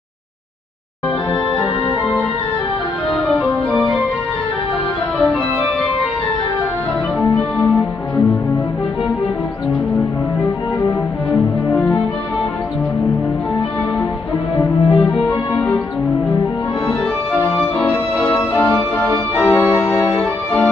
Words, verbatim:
(no speech)